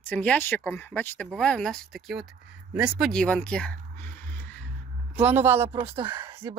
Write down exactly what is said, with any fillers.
цим ящиком. Бачите, буває у нас такі от несподіванки. Планувала просто зібрати